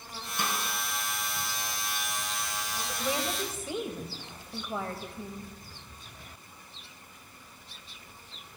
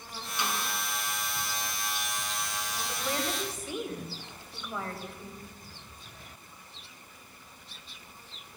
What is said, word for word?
"Where have you seen?" inquired the king.